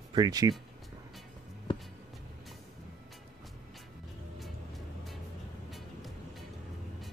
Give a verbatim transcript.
Pretty cheap.